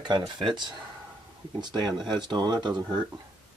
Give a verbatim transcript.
Kind of fits. You can stay on the headstone, that doesn't hurt.